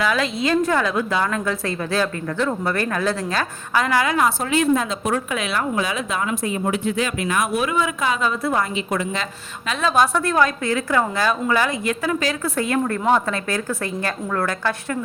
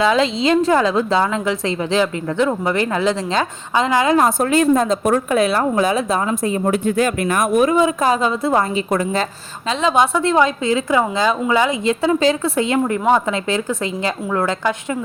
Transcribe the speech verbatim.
அதனால் இயன்ற அளவு தானங்கள் செய்வது அப்படின்றது ரொம்பவே நல்லதுங்க. அதனால் நான் சொல்லியிருந்த அந்த பொருட்களை எல்லாம் உங்களால் தானம் செய்ய முடிஞ்சுது அப்படின்னா ஒருவருக்காகவது வாங்கி கொடுங்க. நல்ல வசதி வாய்ப்பு இருக்கிறவங்க உங்களால் எத்தனை பேருக்கு செய்ய முடியுமோ அத்தனை பேருக்கு செய்யுங்க. உங்களோட கஷ்டங்கள்